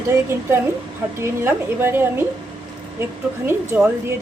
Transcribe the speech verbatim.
এটাকে কিন্তু আমি ফাটিয়ে নিলাম। এবারে আমি একটুখানি জল দিয়ে